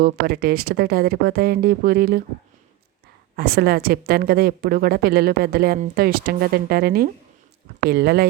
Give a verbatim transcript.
Super taste తోటి అదిరిపోతాయండి ఈ పూరీలు. అసలు చెప్తాను కదా, ఎప్పుడు కూడా పిల్లలు పెద్దలు ఎంతో ఇష్టంగా తింటారని. పిల్లలు